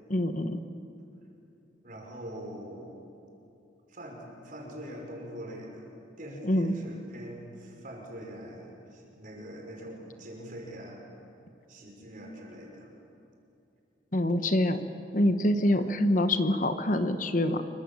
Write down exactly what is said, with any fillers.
嗯嗯。然后犯犯罪啊，动作类的，电视剧也嗯。是偏犯罪啊，那个那种警匪呀、喜剧啊之类的。哦，这样，那你最近有看到什么好看的剧吗？